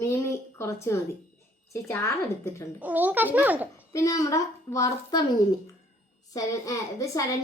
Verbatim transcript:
മീൻ കുറച്ച് മതി. ചാറെടുത്തിട്ടുണ്ട്. പിന്നെ നമ്മുടെ വറുത്ത മീൻ ഇത് ശര